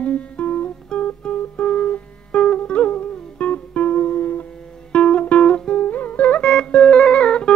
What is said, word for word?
(no speech)